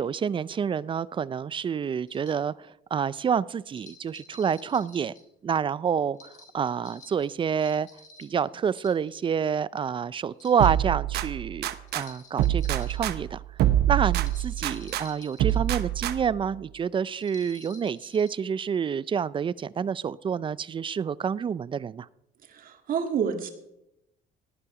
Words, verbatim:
有一些年轻人呢，可能是觉得，呃，希望自己就是出来创业，那然后呃做一些比较特色的一些呃手作啊，这样去呃搞这个创业的。那你自己呃有这方面的经验吗？你觉得是有哪些其实是这样的一个简单的手作呢？其实适合刚入门的人呐、哦，我